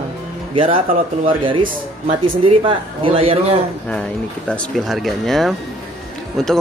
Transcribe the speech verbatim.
Biar kalau keluar garis mati sendiri Pak di layarnya. Nah ini kita spill harganya. Untuk